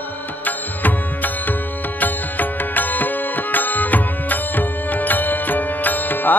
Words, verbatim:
(no speech)